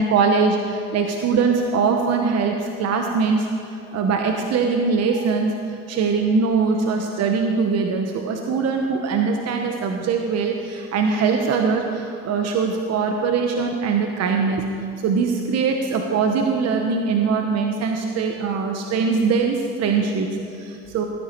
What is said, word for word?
college, like students often helps classmates uh, by explaining lessons, sharing notes, or studying together. So a student who understands the subject well and helps others uh, shows cooperation and the kindness. So this creates a positive learning environment and stra- uh, strengthens friendships. So